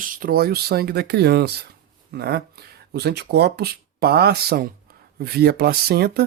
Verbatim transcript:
destrói o sangue da criança, né? Os anticorpos passam via placenta